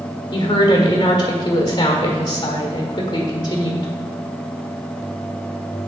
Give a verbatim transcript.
He heard an inarticulate sound at his side and quickly continued.